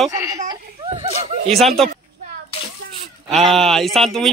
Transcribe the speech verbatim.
ईशान तो आ ईशान तुम